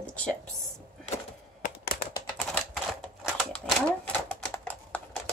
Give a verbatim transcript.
the chips. Here they are.